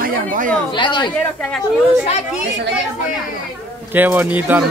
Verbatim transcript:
Vayan, vayan. Caballeros que hay aquí. Qué bonito.